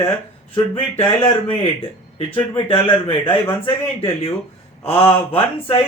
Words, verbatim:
should be tailor made. It should be tailor made. I once again tell you, uh, one size